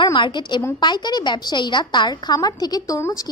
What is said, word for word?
market এবং পাইকারি ব্যবসায়ীরা তার খামার থেকে তরমুজ